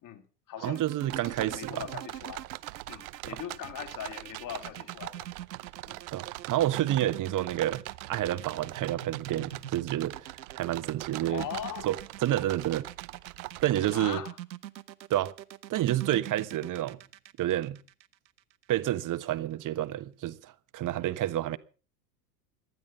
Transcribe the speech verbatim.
嗯，好像就是刚开始吧。嗯，也就刚开始啊，也没多少消息出来。对，然后我最近也听说那个《爱尔兰法环》还要拍成电影，就是觉得还蛮神奇的这些作，真的真的真的。但也就是，对吧、啊？但也就是最一开始的那种有点被证实的传言的阶段而已，就是可能还连开始都还没。